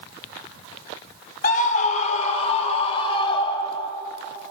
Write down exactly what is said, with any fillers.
(no speech)